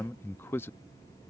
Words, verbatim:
inquisitive